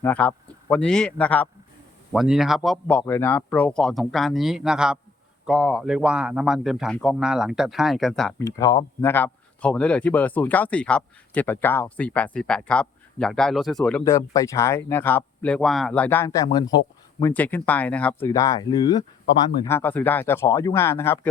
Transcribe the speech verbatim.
นะครับวันนี้นะครับวันนี้นะครับก็บอกเลยนะโปรก่อนสงกรานต์นี้นะครับก็เรียกว่าน้ำมันเต็มถังกองนาหลังจัดให้กันศาสตร์มีพร้อมนะครับโทรมาได้เลยที่เบอร์ศูนย์ เก้า สี่ครับเจ็ด แปด เก้า สี่ แปด สี่ แปดครับอยากได้รถสวยๆเดิมๆไปใช้นะครับเรียกว่ารายได้ตั้งแต่หมื่นหกหมื่นเจ็ดขึ้นไปนะครับซื้อได้หรือประมาณหมื่นห้าก็ซื้อได้แต่ขออายุงานนะครับ